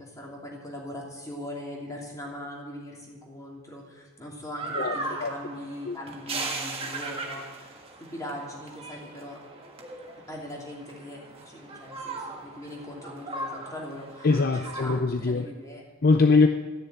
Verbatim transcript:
questa roba qua di collaborazione, di darsi una mano, di venirsi incontro, non so, anche per dei cambi, cambi di lavoro, stupidaggini, che sai che però hai della gente che, cioè, nel senso, che ti viene incontro, non ti viene incontro a loro. Esatto, sempre positivo. Molto meglio